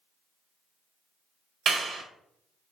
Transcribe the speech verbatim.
(no speech)